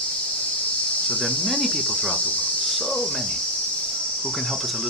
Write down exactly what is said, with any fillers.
So there are many people throughout the world, so many, who can help us a little